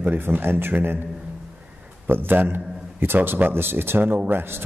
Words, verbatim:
from entering in. But then he talks about this eternal rest